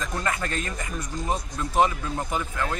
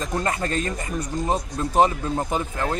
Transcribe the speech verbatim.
كنا احنا جايين احنا مش بنطالب بالمطالب فئويه.